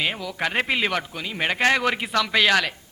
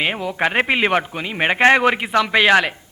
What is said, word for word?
ఓ కర్రెపిల్లి పట్టుకుని మెడకాయ గోరికి చంపేయాలి.